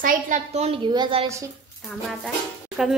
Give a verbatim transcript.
साईडला तोंड घेऊया जराशी थांबा आता. कमी